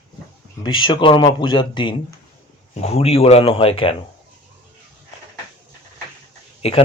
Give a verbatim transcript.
বিশ্বকর্মা পূজার দিন ঘুড়ি ওড়ানো হয় কেন?